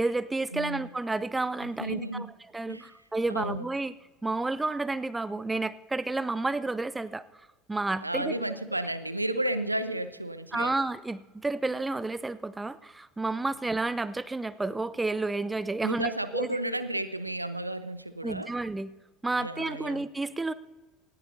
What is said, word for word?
ఏదైనా తీసుకెళ్ళాననుకోండి అది కావాలంటారు, ఇది కావాలంటారు. అయ్య బాబోయ్! మామూలుగా ఉండదండి బాబు. నేనెక్కడికెళ్ళినా మా అమ్మ దగ్గర వదిలేసి ఎళ్తా. మా అత్తయ్య దగ్గర ఆ! ఇద్దరి పిల్లల్ని వదిలేసి ఎళ్ళిపోతా. మా అమ్మ అసలు ఎలాంటి అబ్జెక్షన్ చెప్పదు. ఓకే. ఎళ్ళు ఎంజాయ్ చెయి అన్నట్టు వదిలేసేస్తది. నిజమండి. మా అత్తయ్య అనుకోండి తీసుకెళ్ళు